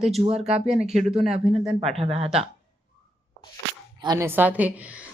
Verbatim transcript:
જુવાર કાપી અને ખેડૂતોને અભિનંદન પાઠવ્યા હતા. અને સાથે